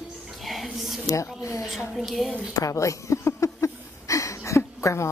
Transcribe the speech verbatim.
Yes, so yep. Probably gonna shop again. Probably. Grandma.